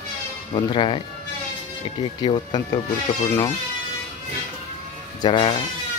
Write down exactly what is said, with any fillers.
বন্ধুরা, এটি একটি অত্যন্ত গুরুত্বপূর্ণ। যারা